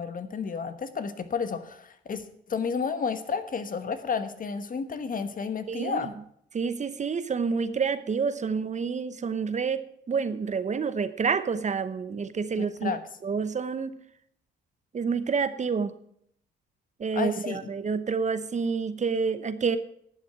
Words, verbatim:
haberlo entendido antes, pero es que por eso esto mismo demuestra que esos refranes tienen su inteligencia ahí Sí, metida. sí, sí, sí, son muy creativos, son muy, son re, buen, re buenos, re crack, o sea, el que se Son los cracks. inventó son, es muy creativo. Ay, Eh, a sí. ver, otro así que, que